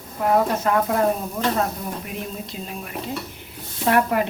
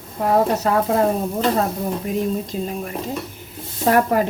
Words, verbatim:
பாவக்காய் சாப்பிட்றவங்க பூரா சாப்பிடுவாங்க, பெரியவங்க சின்னவங்க வரைக்கும். சாப்பாடு